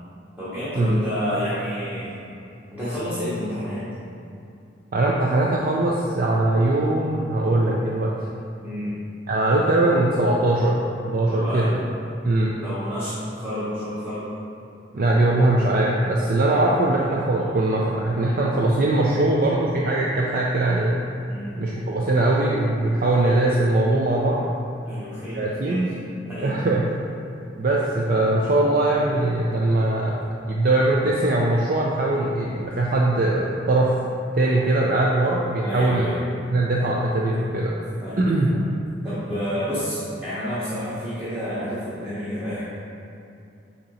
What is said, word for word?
طب انت يعني انت هتخلص امتى امتحانات؟ انا امتحانات اخلص على يوم هقول لك دلوقتي. امم يعني يوم تقريبا سبعتاشر حداشر كده. والله. امم طب ومناقشة التخرج ومشروع التخرج؟ لا دي والله مش عارف، بس اللي انا اعرفه ان احنا خل... كنا خ... ان احنا مخلصين مشروع، برضو في حاجه كام حاجه كده يعني امم مش مخلصينها قوي، بنحاول نلازم الموضوع مع بعض ايوه خير خير. كتيمز. ايوه. بس فان شاء الله يعني لما يبداوا يعملوا تيستنج على المشروع نحاول يبقى في حد طرف تاني كده قاعد ورا بيحاول ايوه ايوه. يدينا الداتا على الداتابيز وكده. فاهم فاهم. طب آه، بص يعني انا بصراحة في كده هدف قدامي رايح